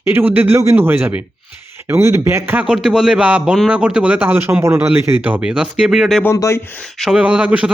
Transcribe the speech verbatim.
এটুকু দিয়ে দিলেও কিন্তু হয়ে যাবে। এবং যদি ব্যাখ্যা করতে বলে বা বর্ণনা করতে বলে তাহলে সম্পূর্ণটা লিখে দিতে হবে। তো আজকে ভিডিওটা এই পর্যন্তই, সবাই ভালো থাকবে।